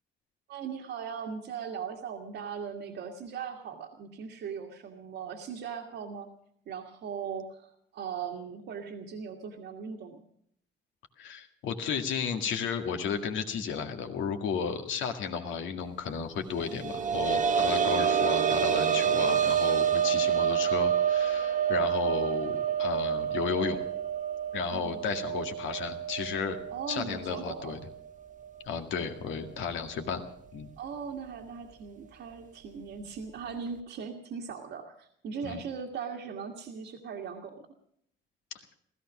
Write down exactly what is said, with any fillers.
嗨，你好呀，我们接下来聊一下我们大家的那个兴趣爱好吧。你平时有什么兴趣爱好吗？然后，嗯，或者是你最近有做什么样的运动吗？我最近其实我觉得跟着季节来的。我如果夏天的话，运动可能会多一点吧。我打打高尔夫啊，打打篮球啊，然后会骑骑摩托车，然后呃游游泳，然后带小狗去爬山。其实哦，夏你有天的话多一点小狗啊。对，我它两岁半。嗯。哦，那还那还挺，他还挺年轻啊，你挺挺小的。你之前嗯。是大概是什么样的契机去开始养狗呢？